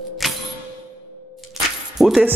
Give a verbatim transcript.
O terceiro